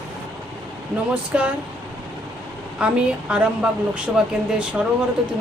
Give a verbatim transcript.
নমস্কার, আমি আরামবাগ লোকসভা কেন্দ্রের সর্বভারতীয়